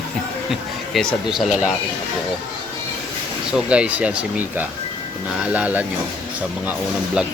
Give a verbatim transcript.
kaysa doon sa lalaking apo ko. So guys, yan si Mika. Kung naalala nyo sa mga unang vlog